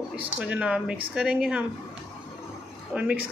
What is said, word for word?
इसको जनाब मिक्स करेंगे हम और मिक्स